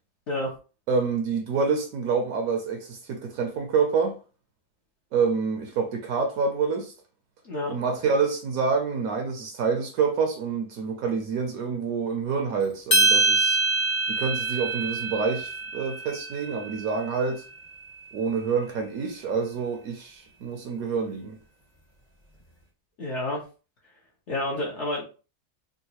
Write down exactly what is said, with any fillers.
Ja. Ähm, die Dualisten glauben aber, es existiert getrennt vom Körper. Ähm, ich glaube, Descartes war Dualist. Und Ja. Materialisten sagen, nein, es ist Teil des Körpers und lokalisieren es irgendwo im Hirn halt. Also das ist, die können sich nicht auf einen gewissen Bereich äh, festlegen, aber die sagen halt, ohne Hirn kein Ich, also ich muss im Gehirn liegen. Ja. Ja, und, äh, aber